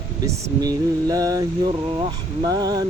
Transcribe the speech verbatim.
বিসমিল্লাহির রহমান